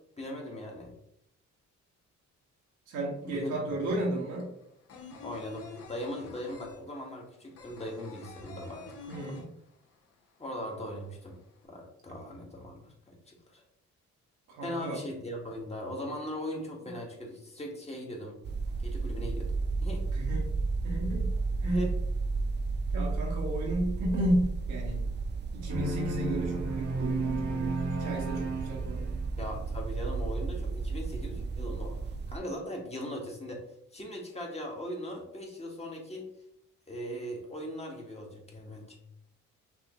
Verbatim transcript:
Bilemedim yani. Sen G T A dördü oynadın mı? Oynadım. Dayımın, dayım bak o zamanlar küçüktüm. Dayımın bilgisayarında vardı. Hı. Oralarda oynamıştım. Daha ne zamanlar, kaç yıldır. Fena bir şeydi ya oyunda. O zamanlar oyun çok fena çıkıyordu. Sürekli şeye gidiyordum. Gece kulübüne gidiyordum. Ya kanka o oyun yani iki bin sekize göre çok büyük bir oyun. Hikayesi de çok güzel bir oyun. Ya tabii canım, o oyun da çok. iki bin sekiz yılın o. Kanka zaten hep yılın ötesinde. Şimdi çıkaracağı oyunu beş yıl sonraki e, oyunlar gibi olacak yani bence.